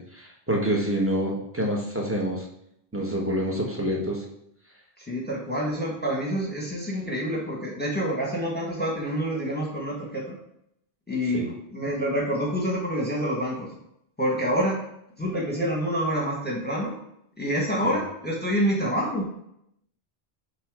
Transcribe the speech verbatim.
porque si no, ¿qué más hacemos? Nos volvemos obsoletos. Sí, tal cual. Eso, para mí eso es, eso es increíble porque, de hecho, hace no tanto estaba teniendo unos dilemas con una tarjeta y Sí. me lo recordó justo eso por lo que decías de los bancos. Porque ahora resulta que cierran una hora más temprano y esa hora Sí. yo estoy en mi trabajo.